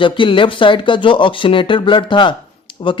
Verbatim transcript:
जबकि left side का जो ऑक्सीजनेटेड ब्लड था वह